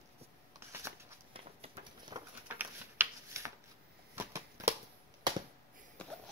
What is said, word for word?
(no speech)